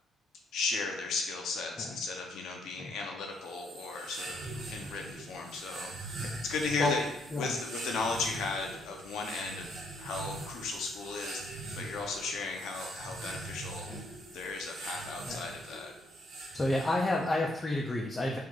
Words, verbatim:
share their skill sets instead of, you know, being analytical or sort of in written form. So it's good to hear that Well, with right. with the knowledge you had of one end of how crucial school is, but you're also sharing how how beneficial there is a path outside of that. So yeah, I have I have three degrees. I've